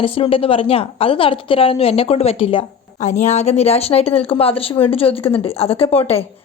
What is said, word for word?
മനസ്സിലുണ്ടെന്ന് പറഞ്ഞാൽ അത് നടത്തി തരാനൊന്നും എന്നെ കൊണ്ട് പറ്റില്ല. അനി ആകെ നിരാശനായിട്ട് നിൽക്കുമ്പോൾ ആദർശ് വീണ്ടും ചോദിക്കുന്നുണ്ട്, അതൊക്കെ പോട്ടെ,